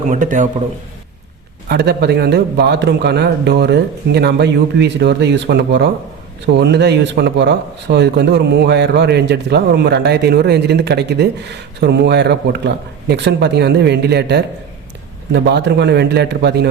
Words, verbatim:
மட்டும் தேவைப்படும். அடுத்து பார்த்திங்கன்னா வந்து பாத்ரூம்க்கான டோரு. இங்கே நம்ம யூபிவிசி டோர் தான் யூஸ் பண்ண போகிறோம். ஸோ ஒன்று தான் யூஸ் பண்ண போகிறோம். ஸோ இதுக்கு வந்து ஒரு மூவாயிரரூவா ரேஞ்ச் எடுத்துக்கலாம். ஒரு ரெண்டாயிரத்தி ஐநூறு ரேஞ்சிலேருந்து கிடைக்குது. ஸோ ஒரு மூவாயிரரூவா போட்டுக்கலாம். நெக்ஸ்ட் ஒன் பார்த்திங்கன்னா வந்து வெண்டிலேட்டர். இந்த பாத்ரூம்க்கான வெண்டிலேட்டர் பார்த்திங்கன்னா